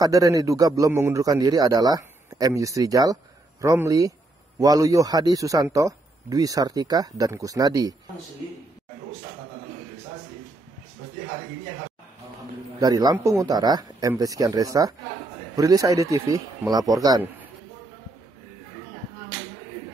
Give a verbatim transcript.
kader yang diduga belum mengundurkan diri adalah M. Yusrijal, Romli, Waluyo Hadi Susanto, Dwi Sartika, dan Kusnadi. Dari Lampung Utara, M. Rizky Andresa, Rilis I D T V melaporkan.